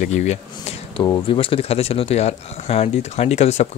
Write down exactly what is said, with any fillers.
लगी हुई है। तो व्यूवर्स को दिखाते चलो तो यार हांडी हांडी का तो सबको